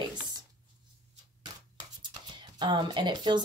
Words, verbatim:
face. Um, and it feels